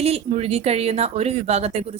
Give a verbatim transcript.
ിൽ മുഴുകിക്കഴിയുന്ന ഒരു വിഭാഗത്തെക്കുറിച്ച്